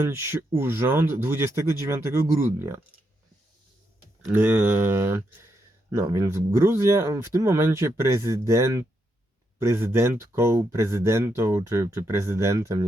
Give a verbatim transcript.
urząd dwudziestego dziewiątego grudnia. No więc Gruzja w tym momencie prezydent, prezydentką, prezydentą czy, czy prezydentem,